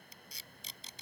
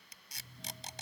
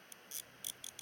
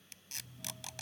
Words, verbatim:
(no speech)